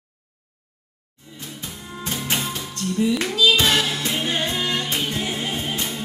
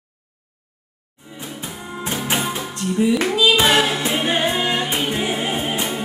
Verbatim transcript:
自分に